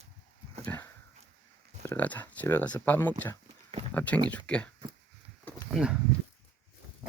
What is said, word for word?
그래, 들어가자. 집에 가서 밥 먹자. 밥 챙겨줄게. 응.